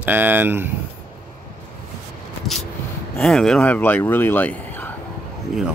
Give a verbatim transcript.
And man, they don't have like really like, you know,